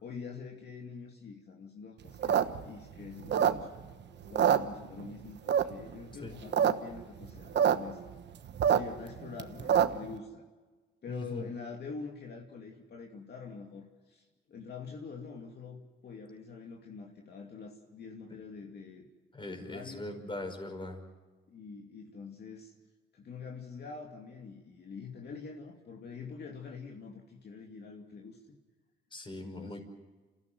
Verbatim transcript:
Hoy día se ve que niños sí están haciendo las cosas y es que es lo mismo, que yo creo que tiene capacidad de explorar lo que le gusta. Pero en la edad de uno que era el colegio para contar, a lo mejor entraban muchas dudas, no, uno solo podía pensar en lo que marketaba dentro de las diez materias de, de Eh, es secundaria verdad, es verdad. y, y entonces creo que uno queda muy sesgado también y, y elige, también eligiendo, ¿no? Por elegir porque le toca elegir, no porque quiere elegir algo que le guste. Sí, mu- muy, Entonces,